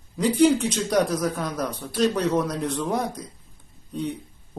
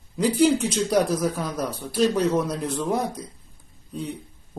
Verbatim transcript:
Не тільки читати законодавство, треба його аналізувати і